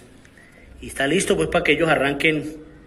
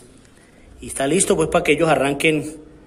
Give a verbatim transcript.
Y está listo pues para que ellos arranquen